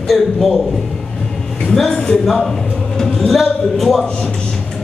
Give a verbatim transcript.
est mort. Maintenant, lève-toi,